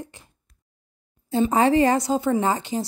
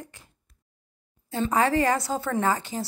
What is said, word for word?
Am I the asshole for not canceling?